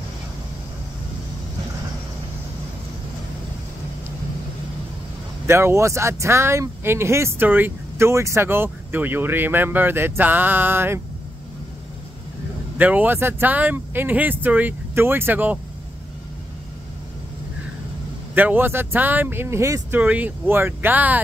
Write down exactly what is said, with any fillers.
There was a time in history two weeks ago. Do you remember the time? There was a time in history two weeks ago. There was a time in history where God